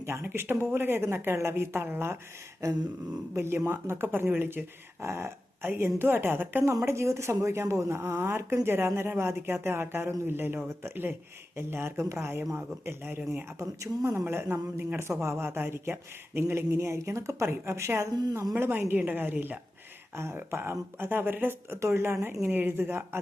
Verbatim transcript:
ഞാനൊക്കെ ഇഷ്ടംപോലെ കേൾക്കുന്നൊക്കെ ഉള്ള ഈ തള്ള വല്യമ്മ എന്നൊക്കെ പറഞ്ഞ് വിളിച്ച് എന്തുവാട്ടെ, അതൊക്കെ നമ്മുടെ ജീവിതത്തിൽ സംഭവിക്കാൻ പോകുന്ന, ആർക്കും ജരാനരം ബാധിക്കാത്ത ആൾക്കാരൊന്നും ഇല്ല ഈ ലോകത്ത് അല്ലേ. എല്ലാവർക്കും പ്രായമാകും, എല്ലാവരും അങ്ങനെ. അപ്പം ചുമ്മാ നമ്മൾ നിങ്ങളുടെ സ്വഭാവം അതായിരിക്കാം, നിങ്ങളിങ്ങനെയായിരിക്കാം എന്നൊക്കെ പറയും. പക്ഷേ അതൊന്നും നമ്മൾ മൈൻഡ് ചെയ്യേണ്ട കാര്യമില്ല. അത് അവരുടെ തൊഴിലാണ് ഇങ്ങനെ എഴുതുക.